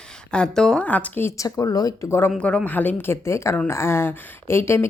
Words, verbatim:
তো আজকে ইচ্ছা করলো একটু গরম গরম হালিম খেতে, কারণ এই টাইমে